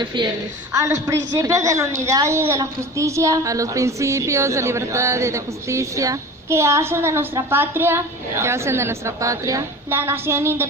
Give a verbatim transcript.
Fieles a los principios de la unidad y de la justicia, a los principios de libertad y de justicia que hacen de nuestra patria, que hacen de nuestra patria la nación independiente.